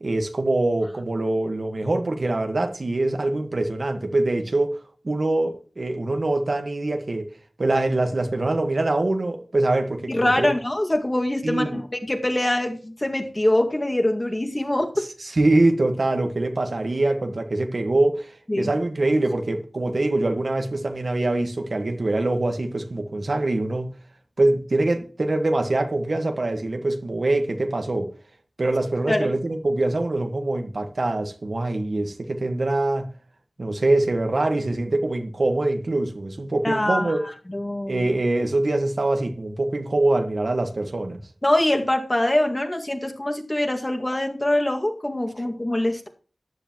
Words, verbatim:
es como, como lo, lo mejor, porque la verdad sí es algo impresionante. Pues de hecho, uno, eh, uno nota, Nidia, que pues la- las, las personas lo miran a uno, pues a ver, porque Y como raro, yo, ¿no? O sea, como, vi este man, sí, ¿en qué pelea se metió? Que le dieron durísimo. sí, total, o qué le pasaría, contra qué se pegó. Es Sí. algo increíble porque, como te digo, yo alguna vez pues también había visto que alguien tuviera el ojo así, pues como con sangre y uno pues tiene que tener demasiada confianza para decirle pues como, ve, ¿qué te pasó? Pero las personas que no le Claro. tienen confianza a uno son como impactadas, como, ay, ¿y este que tendrá? No sé, se ve raro y se siente como incómodo incluso, es un poco incómodo. Claro. Eh, eh, esos días estaba así, como un poco incómodo al mirar a las personas. No, y el parpadeo, ¿no? ¿No sientes como si tuvieras algo adentro del ojo? Como, como, como molesta.